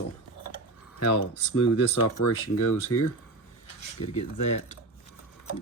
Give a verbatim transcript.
how smooth this operation goes here. Got to get that